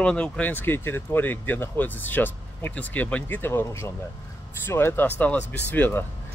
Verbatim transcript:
Украинские территории, где находятся сейчас путинские бандиты вооруженные, все это осталось без света.